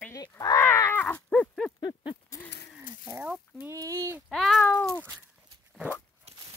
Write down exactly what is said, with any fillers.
me. Ah! Help me. Ow!